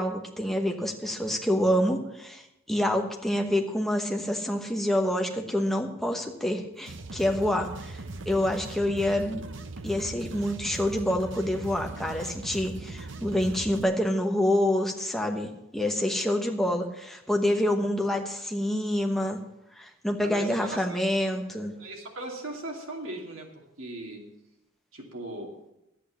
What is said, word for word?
algo que tem a ver com as pessoas que eu amo e algo que tem a ver com uma sensação fisiológica que eu não posso ter, que é voar. Eu acho que eu ia, ia ser muito show de bola poder voar, cara. Sentir o ventinho batendo no rosto, sabe? Ia ser show de bola. Poder ver o mundo lá de cima, não pegar engarrafamento. É só pela sensação mesmo, né? Porque, tipo,